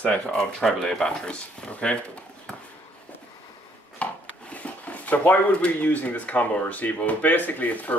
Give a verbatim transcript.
set of treble A batteries, okay? So why would we be using this combo receiver? Well, basically it's for